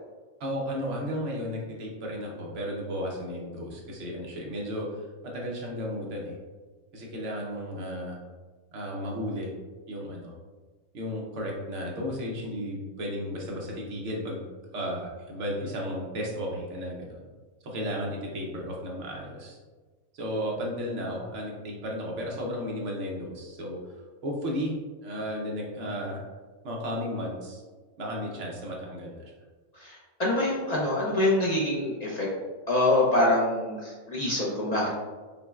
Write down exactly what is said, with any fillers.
Oo, ano hanggang ngayon nagte-take pa rin ako pero nabawasan na yung dose kasi ano siya, eh, medyo matagal siyang gamutan, eh. Kasi kailangan mong, ah, ah, mahuli yung ano, yung correct na dosage, hindi puwedeng basta-basta titigil 'pag, ah, bale isang test okey ka na gano'n. So, kailangan iti-taper off ng maayos. So, up until now, ah, nagte-take pa rin ako pero sobrang minimal na yung dose. So, hopefully, ah, the next ah, mga coming months baka may chance na matanggal na siya. Ano ba yung ano, ano ba yung nagiging effect o parang reason kung bakit